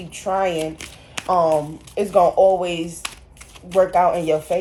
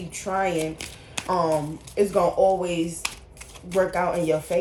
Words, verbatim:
trying, um, it's gonna always work out in your favor.